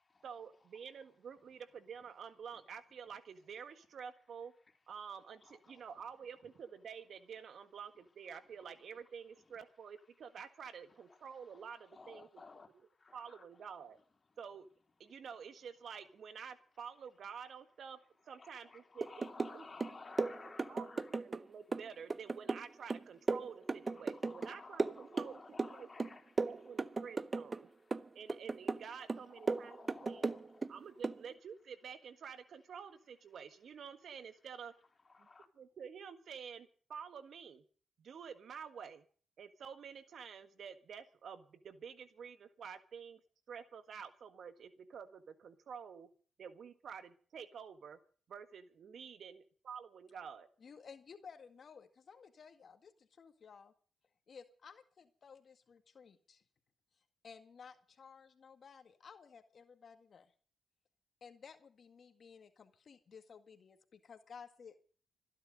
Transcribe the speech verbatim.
So being a group leader for Dinner on Blanc, I feel like it's very stressful. Um, until you know, all the way up until the day that Dinner on Blanc is there, I feel like everything is stressful. It's because I try to control a lot of the things following God. So you know, it's just like when I follow God on stuff, sometimes it's just much better than when I try to control the situation. When I try to control the situation, that's when the stress comes. And and God so many times. Just let you sit back and try to control the situation. You know what I'm saying? Instead of to him saying, follow me, do it my way. And so many times that that's uh, the biggest reasons why things stress us out so much is because of the control that we try to take over versus leading, following God. You and you better know it, because I'm gonna tell y'all, this is the truth, y'all. If I could throw this retreat and not charge nobody, I would have everybody there. And that would be me being in complete disobedience, because God said,